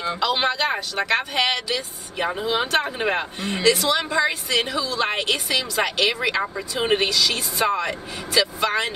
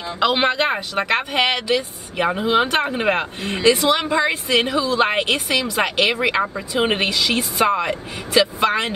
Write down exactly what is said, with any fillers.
Oh my gosh, like I've had this, y'all know who I'm talking about. Mm-hmm. This one person who, like, it seems like every opportunity she sought to find